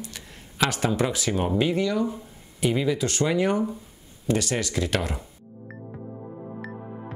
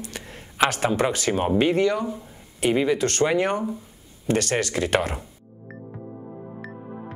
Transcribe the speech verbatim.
Hasta un próximo vídeo y vive tu sueño de ser escritor.